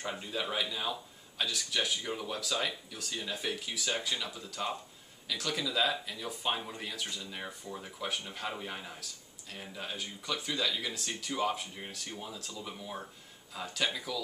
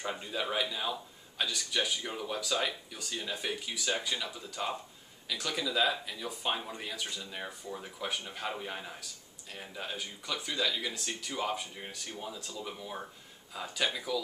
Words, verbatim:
try to do that right now, I just suggest you go to the website. You'll see an F A Q section up at the top, and click into that, and you'll find one of the answers in there for the question of how do we ionize. And uh, as you click through that, you're going to see two options. You're going to see one that's a little bit more uh, technical,